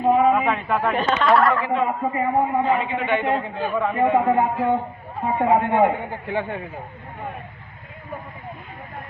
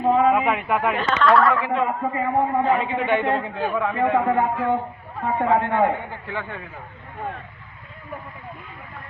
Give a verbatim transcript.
তাড়াতাড়ি তাড়াতাড়ি কিন্তু আমি কিন্তু দায়ী দেবো কিন্তু এবার আমি থাকতে পারি না খেলা শেষ হয়ে যাবে।